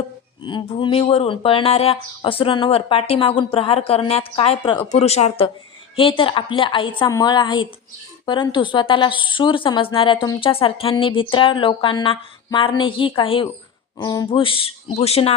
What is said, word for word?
भूमीवरून पळणाऱ्या असुरांवर पाठीमागून प्रहार करण्यात काय प्र पुरुषार्थ? हे तर आपल्या आईचा मळ आहेत. परंतु स्वतःला शूर समजणाऱ्या तुमच्यासारख्यांनी भित्राळ लोकांना मारणे ही काही भूष भूषणा